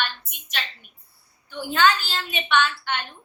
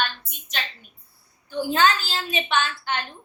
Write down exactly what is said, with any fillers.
आलू की चटनी। तो यहाँ लिए हमने पांच आलू,